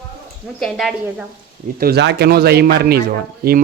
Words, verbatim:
હું ચાઈ દાડીએ જાઉં. ઈ તો જા કે નો જાય ઈ માર નહીં જોવાનું. ઈ